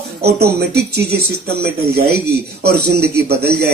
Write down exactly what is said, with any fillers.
Automatic चीजें system में डल जाएगी और जिंदगी बदल जाएगी।